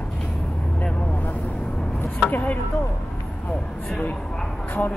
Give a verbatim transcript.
でもうなんて酒入るともうすごい変わる。